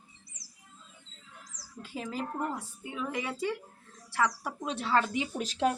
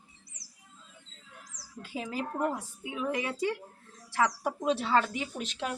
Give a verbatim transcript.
ঘেমে পুরো অস্থির হয়ে গেছে, ছাদটা পুরো ঝাড় দিয়ে পরিষ্কার